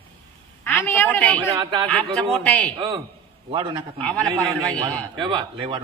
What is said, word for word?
आम्ही एवढं आता वाढू नका आम्हाला परवडलं पाहिजे लय वाढू